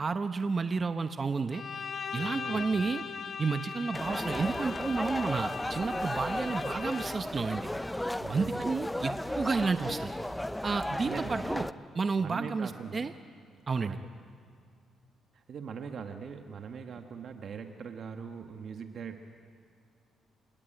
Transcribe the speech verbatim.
'ఆ రోజులు మళ్ళీ రావు' అని సాంగ్ ఉంది. ఇలాంటివన్నీ ఈ మధ్య కాలంలో బా వస్తున్నాయి. ఎందుకంటే మనం మన చిన్నప్పుడు బాల్యాన్ని బాగా మిస్ చేస్తున్నామండి. అందుకు ఎక్కువగా ఇలాంటివి వస్తున్నాయి. ఆహ్, దీంతో పాటు మనం బాగా మనమే కాకుండా గమనిస్తే అవునండి. అయితే మనమే కాదండి. మనమే గాకుండా డైరెక్టర్ గారు, మ్యూజిక్ డైరెక్టర్